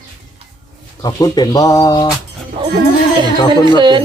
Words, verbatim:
ขอบคุณเป็นบ่ขอบคุณบ่เป็น